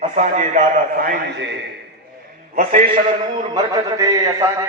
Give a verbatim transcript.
असांजे दादा साईं जे वसेशर नूर मर्कज़ ते असांजे